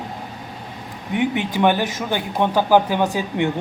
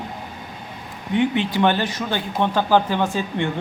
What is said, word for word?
Büyük bir ihtimalle şuradaki kontaklar temas etmiyordu.